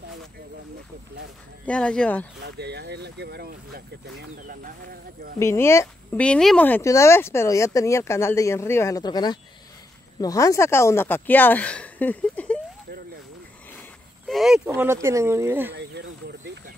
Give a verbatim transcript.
Ya la llevan. Las de allá las llevaron, las que tenían de la nájera las llevaron. Vinie, vinimos gente una vez, pero ya tenía el canal de ahí en Rivas, el otro canal. Nos han sacado una caqueada. Pero le gusta. Ey, como no tienen una idea. La hicieron gordita.